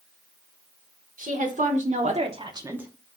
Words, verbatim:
She has formed no other attachment.